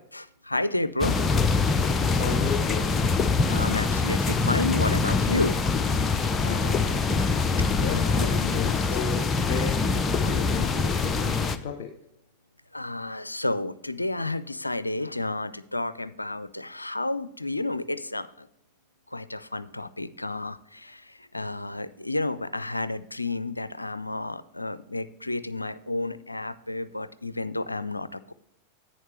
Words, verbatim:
Hi there, bro. Topic. Uh, so today I have decided uh, to talk about how to, you know, it's uh, quite a fun topic. Uh, uh, you know, I had a dream that I'm uh, uh, like creating my own app, uh, but even though I'm not a